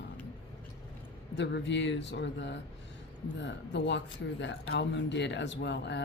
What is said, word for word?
um, the reviews or the the the walkthrough that Al Moon did, as well as